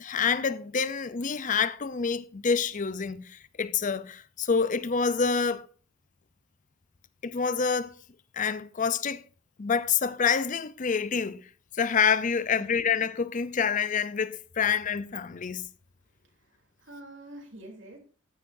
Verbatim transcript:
and then we had to make dish using it's a so it was a it was a and caustic but surprisingly creative. So have you ever done a cooking challenge and with friend and families? Uh, yes, yes.